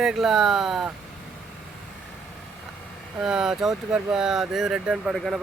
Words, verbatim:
ಚೌತ್ ಗರ್ಭ ದೇವ್ ರೆಡ್ಡನ್ ಪಡ ಗಣಪತಿ